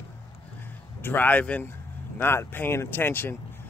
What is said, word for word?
driving, not paying attention,